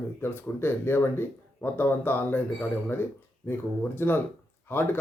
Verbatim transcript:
తెలుసుకుంటే లేవండి, మొత్తం అంతా ఆన్లైన్ రికార్డే ఉన్నది. మీకు ఒరిజినల్ హార్డ్